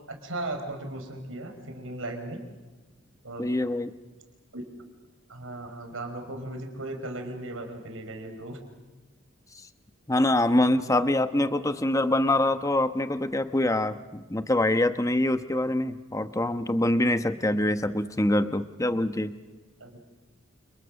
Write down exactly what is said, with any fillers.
अच्छा कंट्रीब्यूशन किया singing line में। और सही है भाई। हाँ, गानों को म्यूजिक को एक अलग ही लेवल पे ले गए ये तो। हाँ ना, अमन साहब अपने को तो सिंगर बनना रहा तो अपने को तो क्या कोई आ, मतलब आइडिया तो नहीं है उसके बारे में, और तो हम तो बन भी नहीं सकते अभी वैसा कुछ सिंगर, तो क्या बोलते हैं?